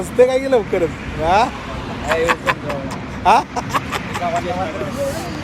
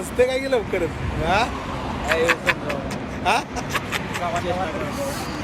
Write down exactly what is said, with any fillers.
असते काय की लवकरच हा हा